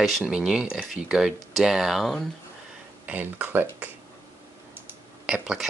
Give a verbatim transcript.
patient menu, if you go down and click application